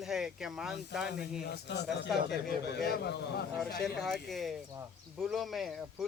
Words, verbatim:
है क्या मानता नहीं रास्ता के बगैर। और शेर कहा कि फूलों में फूल